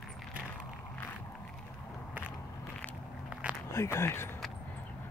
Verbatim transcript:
Hi guys.